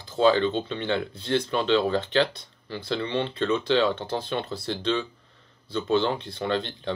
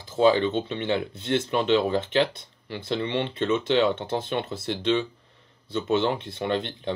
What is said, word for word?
trois et le groupe nominal vie et splendeur ouvert quatre. Donc ça nous montre que l'auteur est en tension entre ces deux opposants qui sont la vie et la